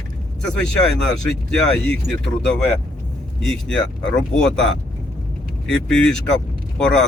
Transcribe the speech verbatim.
Це звичайне життя, їхнє трудове, їхня робота. І пі ві шка поранена.